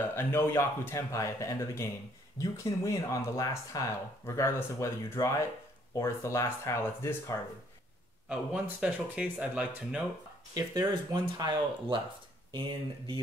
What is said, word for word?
a no Yaku Tenpai at the end of the game, you can win on the last tile, regardless of whether you draw it or it's the last tile that's discarded. Uh, one special case I'd like to note, if there is one tile left in the